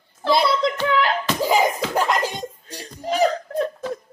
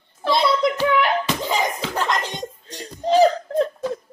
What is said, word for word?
That, about the cat. That's not even sticky.